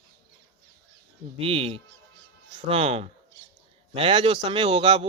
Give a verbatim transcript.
B from. मेरा जो समय होगा वो